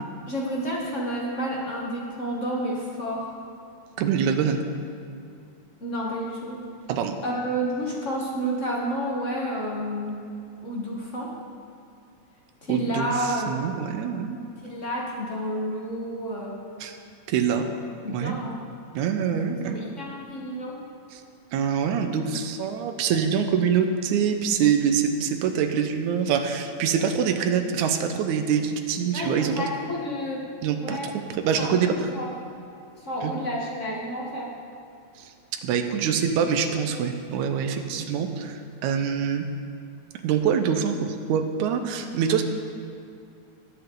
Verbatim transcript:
J'aimerais bien être un animal indépendant mais fort. Comme l'animal banane. Non, pas du tout. Ah pardon. Heu, du coup, je pense notamment, ouais, hem, au dauphin. Tu Au es là, heu, dauphin, ouais, ouais. tu es là, tu es dans l'eau, heu, Tu es là, c'est ouais. bien, hein. Ouais, ouais, ouais, Ça ouais. doit être hyper mignon. Un ouais, un dauphin, puis ça vit bien en communauté, puis c'est c'est c'est pote avec les humains, enfin, puis c'est pas trop des prédateurs, enfin, c'est pas trop des des victimes, tu Ouais, vois? Ils ont pas pas trop trop de ils ont pas ouais, trop de pré bah, je enfin, reconnais pas. eux, sont sont en haut de Mmh. la chaîne alimentaire. Bah, écoute, je sais pas, mais je pense, ouais. Ouais, ouais, effectivement. Hem, donc ouais, le dauphin, pourquoi pas? Mais toi